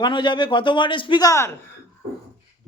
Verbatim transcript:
লাগানো যাবে কত ওয়াট স্পিকার?